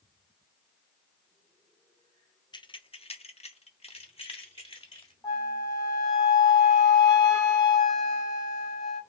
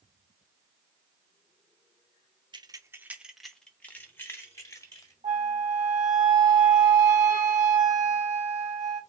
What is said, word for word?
(no speech)